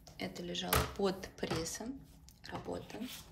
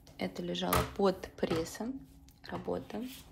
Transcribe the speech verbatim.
Это лежало под прессом. Работа.